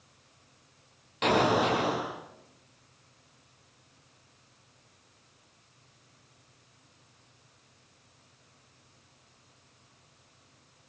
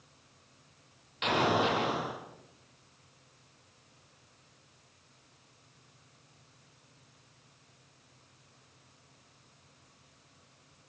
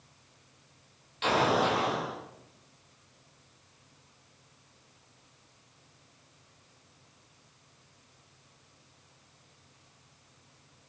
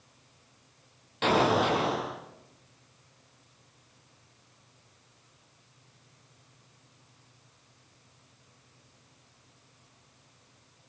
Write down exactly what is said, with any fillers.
(no speech)